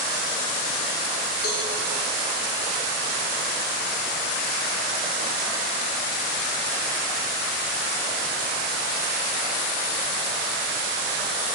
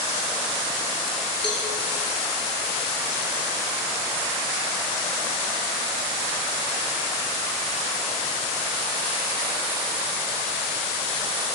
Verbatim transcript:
(no speech)